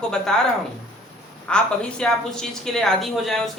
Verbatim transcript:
आपको बता रहा हूँ, आप अभी से आप उस चीज के लिए आदी हो जाएं, उसके